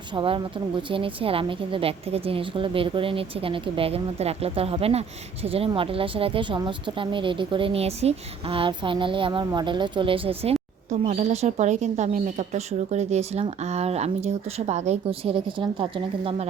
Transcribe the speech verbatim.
সবার মতন গুছিয়ে নিচ্ছি। আর আমি কিন্তু ব্যাগ থেকে জিনিসগুলো বের করে নিচ্ছি, কেন কি ব্যাগের মধ্যে রাখলে তো আর হবে না, সেজন্য মডেল আসার আগে সমস্তটা আমি রেডি করে নিয়েছি। আর ফাইনালি আমার মডেলও চলে এসেছে। তো মডেল আসার পরেই কিন্তু আমি মেকআপটা শুরু করে দিয়েছিলাম। আর আমি যেহেতু সব আগেই গুছিয়ে রেখেছিলাম, তার জন্য কিন্তু আমার